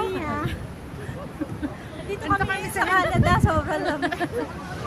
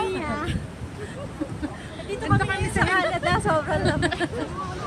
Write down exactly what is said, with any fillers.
Dito kami sa Canada, sobrang lamig.